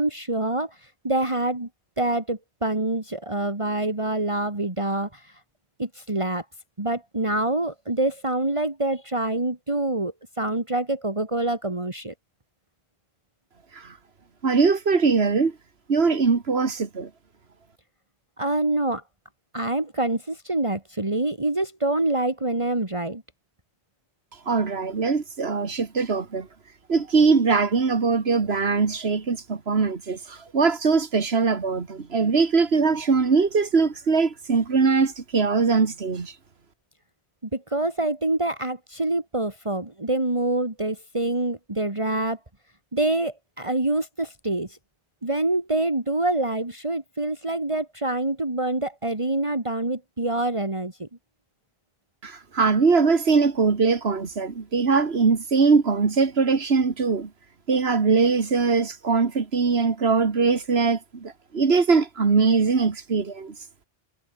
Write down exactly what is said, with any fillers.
I'm sure they had that punch uh, viva la vida, it slaps. But now they sound like they're trying to soundtrack a Coca Cola commercial. Are you for real? You're impossible. Uh, no, I'm consistent actually. You just don't like when I'm right. Alright, let's uh, shift the topic. You keep bragging about your band Stray Kids performances. What's so special about them? Every clip you have shown me just looks like synchronized chaos on stage. Because I think they actually perform. They move, they sing, they rap, they uh, use the stage. When they do a live show, it feels like they're trying to burn the arena down with pure energy. Have you ever seen a Coldplay concert? They have insane concert production too. They have lasers, confetti, and crowd bracelets. It is an amazing experience.